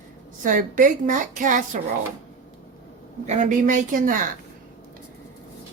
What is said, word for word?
So Big Mac casserole. I'm going to be making that.